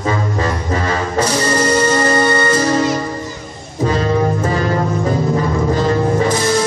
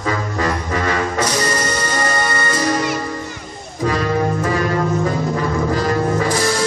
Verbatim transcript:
(no speech)